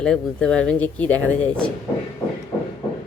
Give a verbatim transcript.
তাহলে বুঝতে পারবেন যে কি দেখাতে চাইছি।